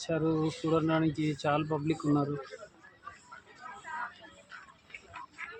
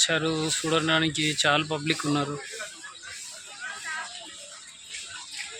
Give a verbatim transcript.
వచ్చారు చూడడానికి చాలా పబ్లిక్ ఉన్నారు.